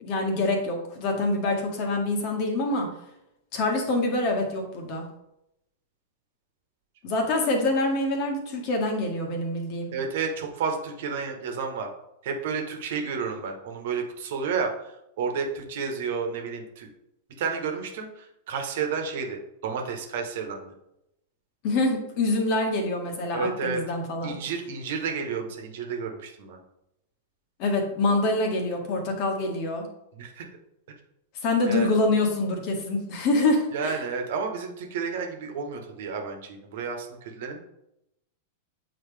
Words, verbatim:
Yani gerek yok. Zaten biber çok seven bir insan değilim ama Charleston biber evet yok burada. Zaten sebzeler meyveler de Türkiye'den geliyor benim bildiğim. Evet evet, çok fazla Türkiye'den yazan var. Hep böyle Türk şeyi görüyorum ben. Onun böyle kutusu oluyor ya. Orada hep Türkçe yazıyor, ne bileyim. Tü- Bir tane görmüştüm. Kayseri'den şeydi. Domates Kayseri'den. Üzümler geliyor mesela Evet evet. Akdeniz'den falan. İncir, incir de geliyor mesela. İncir de görmüştüm ben. Evet, mandalina geliyor, portakal geliyor. Sen de Yani duygulanıyorsundur kesin. yani evet, ama bizim Türkiye'deki gibi olmuyor tadı ya bence. Buraya aslında kötülerin.